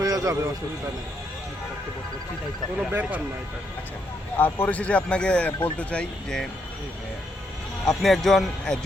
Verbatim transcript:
হয়ে যাবে, অসুবিধা নেই, কোনো ব্যাপার না এটা। আচ্ছা, আর পরিশেষে আপনাকে বলতে চাই যে আপনি একজন